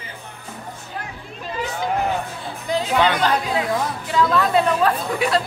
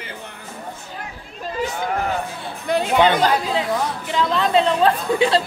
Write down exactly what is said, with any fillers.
Grabando, lo voy a subir.